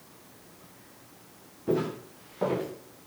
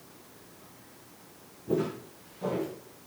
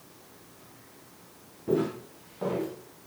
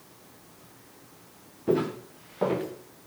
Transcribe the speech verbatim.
(no speech)